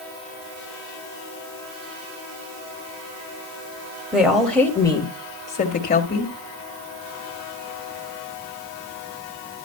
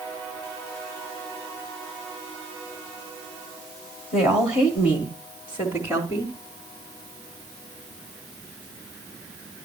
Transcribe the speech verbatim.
"They all hate me," said the Kelpie.